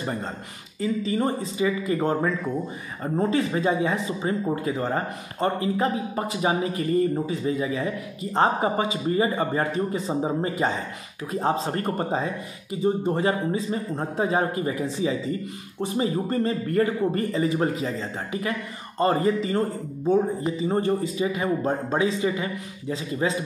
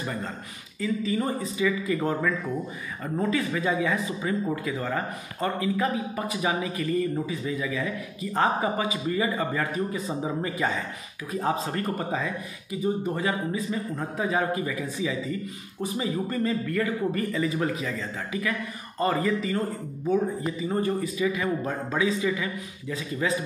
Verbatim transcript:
बंगाल, इन तीनों स्टेट के गवर्नमेंट को नोटिस भेजा गया है सुप्रीम कोर्ट के द्वारा और इनका भी पक्ष जानने के लिए नोटिस भेजा गया है कि आपका पक्ष बीएड अभ्यर्थियों के संदर्भ में क्या है। क्योंकि आप सभी को पता है कि जो दो हज़ार उन्नीस में उनहत्तर हज़ार की वैकेंसी आई थी उसमें यूपी में बीएड को भी एलिजिबल किया गया था, ठीक है। और ये तीनों बोर्ड ये तीनों जो स्टेट हैं वो बड़े स्टेट हैं, जैसे कि वेस्ट